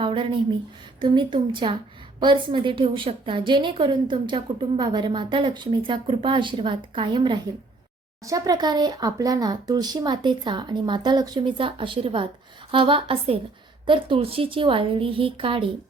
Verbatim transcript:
Powder नेहमी तुम्ही तुमच्या पर्समध्ये ठेवू शकता, जेणेकरून तुमच्या कुटुंबावर माता लक्ष्मीचा कृपा आशीर्वाद कायम राहील। अशा प्रकारे आपल्याला तुळशी मातेचा आणि माता लक्ष्मीचा आशीर्वाद हवा असेल तर तुळशीची वाळलेली ही काडी